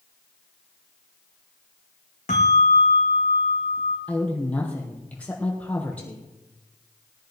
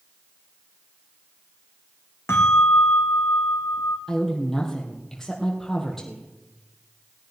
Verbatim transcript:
I owed him nothing except my poverty.